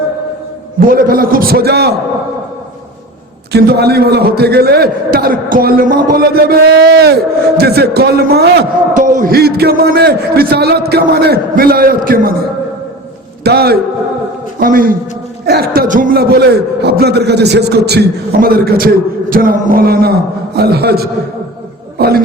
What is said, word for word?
বলে ফেলা খুব সোজা, কিন্তু আলিওয়ালা হতে গেলে তার কলমা বলে দেবে, যে সে কলমা তাওহীদ কে মানে, রিসালাত কে মানে, বিলায়াত কে মানে। তাই আমি একটা জুমলা বলে আপনাদের কাছে শেষ করছি। আমাদের কাছে জনাব মাওলানা আলহাজ